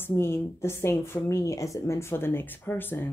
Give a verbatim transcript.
mean the same for me as it meant for the next person.